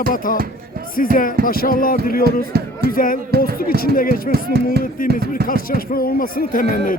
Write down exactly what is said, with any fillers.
Bata, size başarılar diliyoruz. Güzel, dostluk içinde geçmesini umut ettiğimiz bir karşılaşma olmasını temenni ediyoruz.